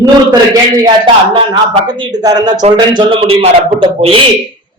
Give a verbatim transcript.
இன்னொருத்தர் கேள்வி கேட்டா அல்ல நான் பக்கத்து வீட்டுக்காரன் தான் சொல்றேன்னு சொல்ல முடியுமா ரப்புட்ட போய்?